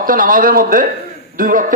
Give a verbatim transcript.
নামাজের মধ্যে দুই ওয়াক্ত